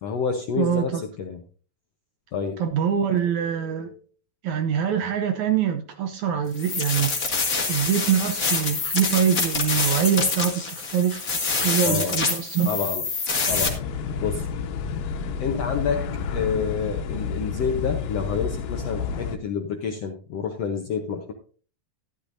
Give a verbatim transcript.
فهو الشميز ده اه نفس طب الكلام. طيب. طب هو ال يعني هل حاجة تانية بتأثر على الزيت يعني؟ الزيت نفسه فيه طيب النوعية بتاعته بتختلف، هي اللي اه بتأثر؟ طبعا طبعا. بص، انت عندك آه ال- الزيت ده، لو هنمسك مثلا في حته اللوبريكيشن ورحنا للزيت، ما رحنا